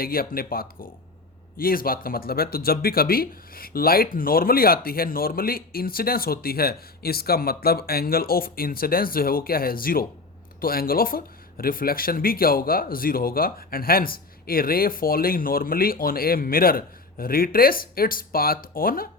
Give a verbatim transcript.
अपने पाथ को, ये इस बात का मतलब है। तो जब भी कभी लाइट नॉर्मली आती है, नॉर्मली इंसिडेंस होती है, इसका मतलब एंगल ऑफ इंसिडेंस जो है वो क्या है, जीरो। तो एंगल ऑफ रिफ्लेक्शन भी क्या होगा, जीरो होगा। एंड हेंस ए रे falling normally on a mirror retrace its path on